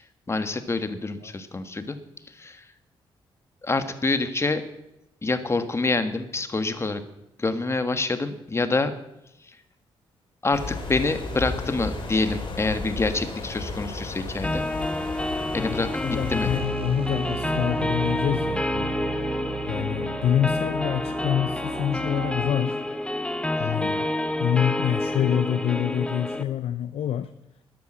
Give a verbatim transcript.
Maalesef böyle bir durum söz konusuydu. Artık büyüdükçe ya korkumu yendim, psikolojik olarak görmemeye başladım ya da artık beni bıraktı mı diyelim, eğer bir gerçeklik söz konusuysa hikayede. Beni bırakıp gitti mi? Bunu da aslında bilineceğiz. Yani bilimsel bir açıklaması sonuç olarak var. Yani bunun yani şöyle de böyle de diye bir şey var, hani o var.